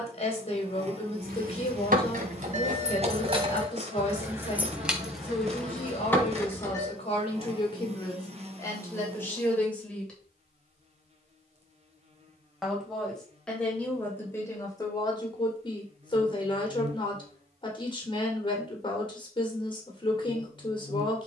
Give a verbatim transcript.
As they rowed amidst the clear water, Wolf gathered up his voice and sang, "So do ye order yourselves according to your kindreds, and let the shieldings lead." Loud voice, and they knew what the bidding of the Warduke would be, so they loitered not, but each man went about his business of looking to his war